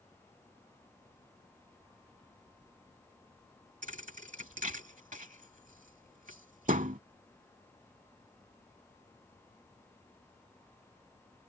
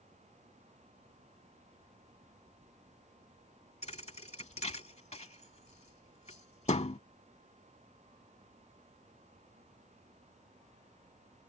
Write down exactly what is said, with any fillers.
(no speech)